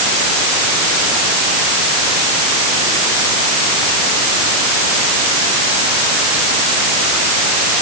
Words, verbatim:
(no speech)